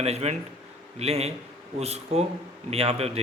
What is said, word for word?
management लें उसको यहाँ पे